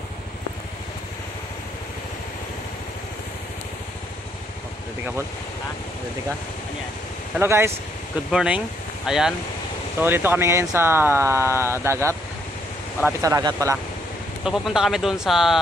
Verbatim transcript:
Oh, ready ka, Paul? Ha? Ready ka? Ano yan? Hello guys, good morning. Ayan. So dito kami ngayon sa dagat. Malapit sa dagat pala. So pupunta kami doon sa